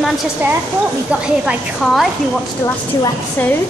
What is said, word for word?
Manchester Airport. We got here by car if you watched the last two episodes.